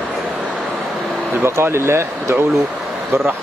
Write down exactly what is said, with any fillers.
البقاء لله، ادعوا له بالرحمة.